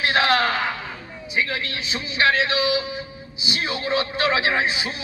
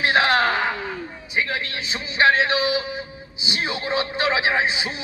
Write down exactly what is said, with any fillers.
지금 이 순간에도 지옥으로 떨어지는 수